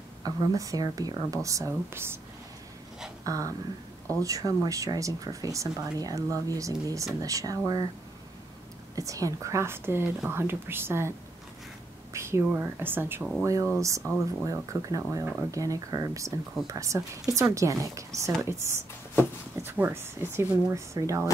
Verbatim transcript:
aromatherapy herbal soaps. Um, ultra moisturizing for face and body. I love using these in the shower. It's handcrafted, one hundred percent pure essential oils, olive oil, coconut oil, organic herbs, and cold press. So it's organic, so it's it's worth it's even worth three dollars